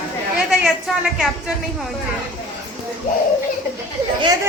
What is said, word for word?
ये तो अच्छा वाला कैप्चर नहीं हो जाए। ये